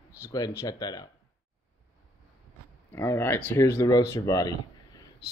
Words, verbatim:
Just go ahead and check that out. All right, so here's the roaster body.